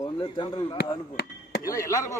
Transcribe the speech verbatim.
ஒன்று தென்றல் அனுப்பு எல்லாரும்